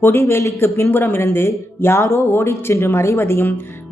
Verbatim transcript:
கொடிவேலிக்கு பின்புறம் இருந்து யாரோ ஓடிச் சென்று மறைவதையும்